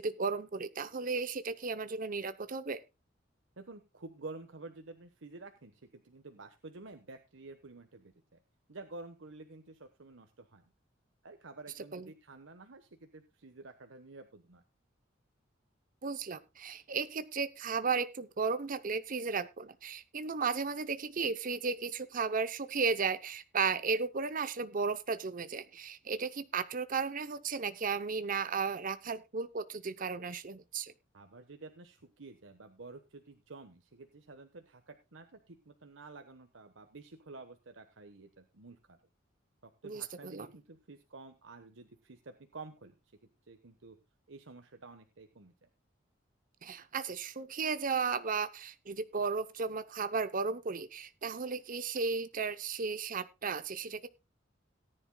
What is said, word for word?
যদি গরম করি তাহলে সেটা কি আমার জন্য নিরাপদ হবে? দেখুন, খুব গরম খাবার যদি আপনি ফ্রিজে রাখেন সেক্ষেত্রে কিন্তু বাষ্প জমে ব্যাকটেরিয়ার পরিমাণটা বেড়ে যায়, যা গরম করলে কিন্তু সবসময় নষ্ট হয় না। আর খাবার বুঝতে একদম পারলাম। যদি ঠান্ডা না হয় সেক্ষেত্রে ফ্রিজে রাখাটা নিরাপদ নয়। বুঝলাম। এক্ষেত্রে খাবার একটু গরম থাকলে ফ্রিজে রাখবো না। কিন্তু মাঝে, মাঝে দেখি কি ফ্রিজে কিছু খাবার শুকিয়ে যায় বা এর উপরে না আসলে বরফটা জমে যায়। এটা কি পাত্রর কারণে হচ্ছে নাকি আমি না আ রাখার ভুল পদ্ধতির কারণে আসলে হচ্ছে? খাবার যদি আপনার শুকিয়ে যায় বা বরফ যদি জমে সেক্ষেত্রে সাধারণত ঢাকনাটা ঠিক মতো না লাগানোটা বা বেশি খোলা অবস্থায় রাখাই এটার মূল কারণ। শক্ত বুঝতে ঢাকনা দিয়ে পারলাম। কিন্তু ফ্রিজ কম, আর যদি ফ্রিজটা আপনি কম খোলেন সেক্ষেত্রে কিন্তু এই সমস্যাটা অনেকটাই কমে যায়। আচ্ছা, শুকিয়ে যাওয়া বা যদি বরফ জমা খাবার গরম করি তাহলে কি সেইটার যে স্বাদটা আছে সেটাকে